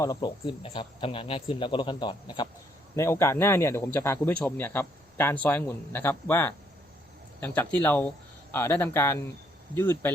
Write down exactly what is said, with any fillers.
เราโปร่งขึ้นนะครับทำงานง่ายขึ้นแล้วก็ลดขั้นตอนนะครับในโอกาสหน้าเนี่ยเดี๋ยวผมจะพาคุณผู้ชมเนี่ยครับการซอยองุ่นนะครับว่าหลังจากที่เราได้ทำการยืดไป